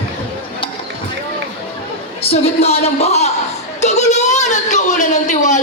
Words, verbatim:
Sa gitna ng baha, kaguluhan at kawalan ng tiwala.